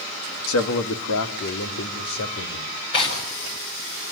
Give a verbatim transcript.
Several of the craft were limping separately.